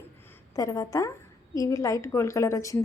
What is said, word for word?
తర్వాత ఇవి light gold colour వచ్చింది